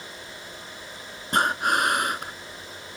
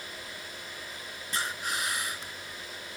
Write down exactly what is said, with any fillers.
(no speech)